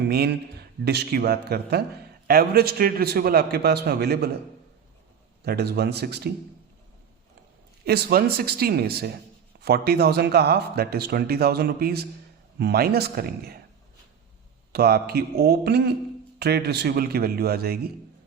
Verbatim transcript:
Main dish की बात करता है। एवरेज ट्रेड रिसीवेबल आपके पास में अवेलेबल है, दैट इज वन सिक्सटी। इस वन सिक्सटी में से फोर्टी थाउजेंड का half that is twenty thousand rupees minus करेंगे तो आपकी ओपनिंग ट्रेड रिसीवेबल की वैल्यू आ जाएगी